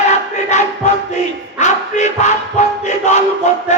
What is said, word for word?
আপনি ডানপন্থী, আপনি বামপন্থী দল করতে